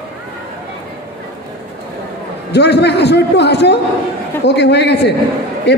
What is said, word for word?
জোরে সবাই হাসো, একটু হাসো। ওকে, হয়ে গেছে।